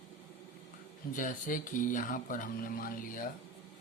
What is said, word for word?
जैसे कि यहाँ पर हमने मान लिया